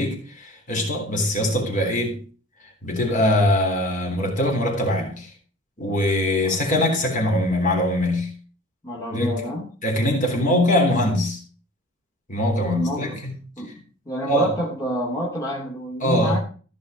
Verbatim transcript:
قشطه، بس يا اسطى بتبقى ايه، بتبقى مرتبك مرتب عامل، وسكنك سكن عم مع العمال. مع العمال، لكن ها؟ لكن انت في الموقع مهندس، الموقع مهندس الموقع لكن. يعني اه. مرتب مرتب عامل ويجي اه معاك.